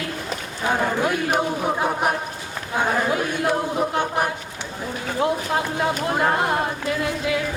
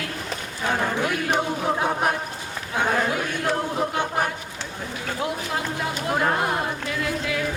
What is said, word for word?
তারা রইল কপাট, তারা রইল কপাট, ও পাগলা ভোলা